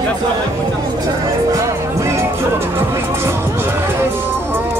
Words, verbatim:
That's all.